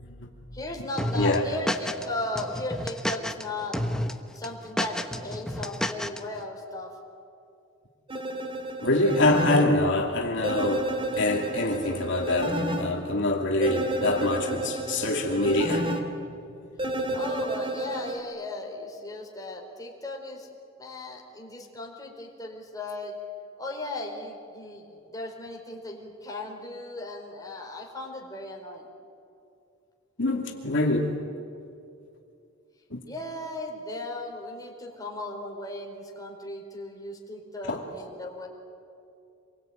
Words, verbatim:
Here's not that. Yeah. Here, uh, here TikTok is not something that pays off very well stuff. Really? I, I don't know. I don't know a- anything about that. Um, I'm not really that much with s- social media. Oh, uh, yeah, yeah, yeah. It's just that TikTok is, man, in this country, TikTok is like, oh yeah, you, you, there's many things that you can do, and uh, I found it very annoying. Hmm, really? Yeah, damn, we need to come a long way in this country to use TikTok in the way.